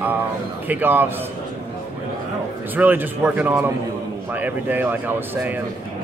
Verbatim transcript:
Um, kickoffs, it's really just working on them like every day, like I was saying.